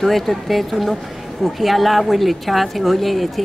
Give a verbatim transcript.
Todo esto, uno cogía el agua y le echaba cebolla y decía,